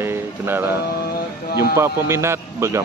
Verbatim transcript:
Kendaraan. Jumpa peminat begambar.